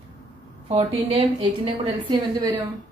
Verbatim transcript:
ഫോർട്ടീന്റെയും എയ്റ്റിന്റെയും കൂടെ എൽസിഎം എന്ത് വരും?